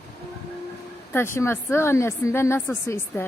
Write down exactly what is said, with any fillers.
taşıması annesinden nasıl su ister?